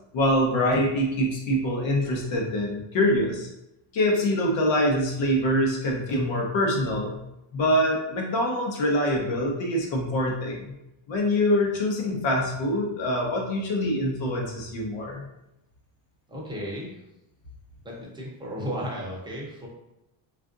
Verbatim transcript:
While variety keeps people interested and curious, K F C localizes flavors can feel more personal, but McDonald's reliability is comforting. When you're choosing fast food, uh, what usually influences you more?